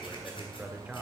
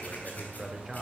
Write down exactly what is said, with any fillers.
We're ready for the job.